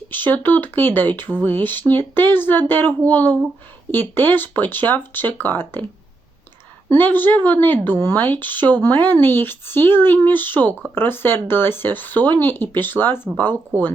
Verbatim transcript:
що тут кидають вишні, теж задер голову і теж почав чекати. «Невже вони думають, що в мене їх цілий мішок?» – розсердилася Соня і пішла з балкона.